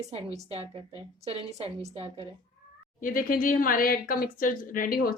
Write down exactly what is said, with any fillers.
Sandwich तैयार करते हैं। चलें जी सैंडविच तैयार करें। ये देखें जी हमारे एग का मिक्सचर रेडी हो